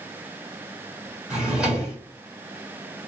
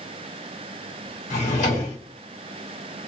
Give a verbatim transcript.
(no speech)